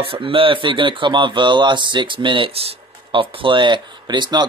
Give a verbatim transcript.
Murphy going to come on for the last six minutes of play, but it's not